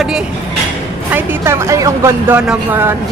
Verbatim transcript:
Hi tita, ay ang ganda naman.